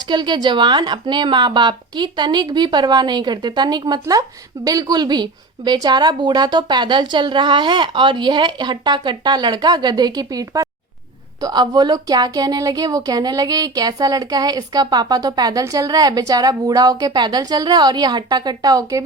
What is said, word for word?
आजकल के जवान अपने माँ बाप की तनिक भी परवाह नहीं करते। तनिक मतलब बिल्कुल भी। बेचारा बूढ़ा तो पैदल चल रहा है और यह हट्टा कट्टा लड़का गधे की पीठ पर। तो अब वो लोग क्या कहने लगे, वो कहने लगे कैसा लड़का है, इसका पापा तो पैदल चल रहा है, बेचारा बूढ़ा होके पैदल चल रहा है और ये हट्टा कट्टा होके